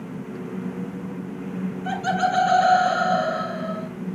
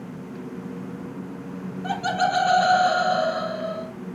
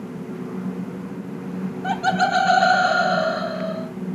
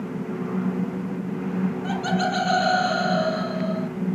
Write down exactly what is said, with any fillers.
(no speech)